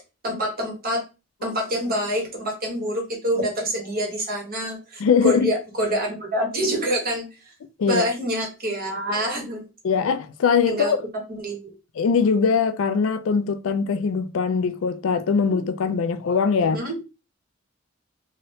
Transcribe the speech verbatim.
tempat-tempat tempat yang baik, tempat yang buruk itu udah tersedia di sana. Goda- Godaan-godaannya juga kan Iya. banyak ya. Ya, selain itu Tinggal kita sendiri. ini juga karena tuntutan kehidupan di kota itu membutuhkan banyak uang ya. Hmm?